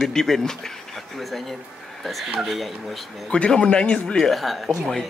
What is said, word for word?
The deep end. Aku biasanya tak suka benda yang emosional. Kau jangan menangis boleh tak? Oh my